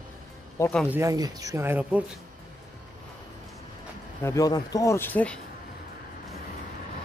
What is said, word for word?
Orqamizda yangi tushgan aeroport. Bu yoqdan to'g'ri chiqsak